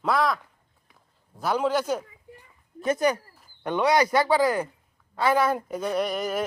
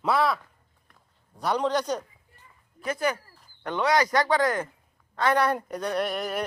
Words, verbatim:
মা ঝালমুড়ি আছে, কি আছে লই আইসি একবারে। আহেন আহেন, এই যে